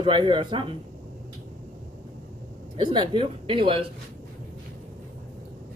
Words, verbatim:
right here or something. Isn't that cute? Anyways,